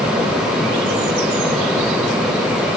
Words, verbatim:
(no speech)